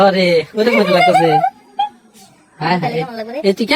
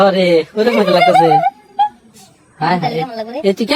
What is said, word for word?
আরে ওরে মজা লাগতেছে। হ্যাঁ হ্যাঁ